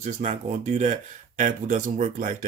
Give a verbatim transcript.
just not going to do that. Apple doesn't work like that.